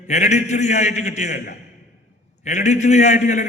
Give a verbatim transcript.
Hereditary ആയിട്ട് കിട്ടിയതല്ല. Hereditary ആയിട്ട് ചില